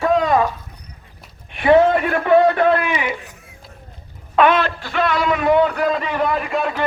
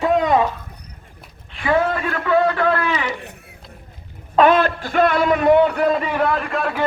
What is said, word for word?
ਸ਼ੇਜ report ਆਈ। ਅੱਜ ਸਾਲ ਮਨਮੋਹਨ ਸਿੰਘ ਦੀ ਰਾਜ ਕਰਕੇ